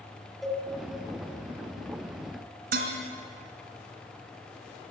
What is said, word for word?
(no speech)